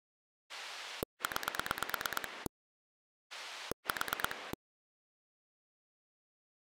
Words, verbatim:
(no speech)